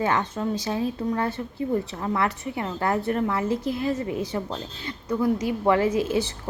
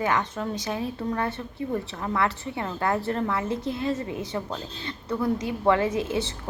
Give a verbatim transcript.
আশ্রম মিশাইনি, তোমরা সব কী বলছো, আর মারছো কেন, গায়ের জোরে মারলে কি হয়ে যাবে, এসব বলে। তখন দীপ বলে যে এস